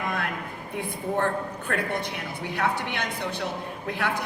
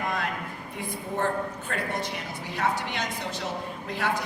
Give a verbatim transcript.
on these four critical channels. We have to be on social. We have to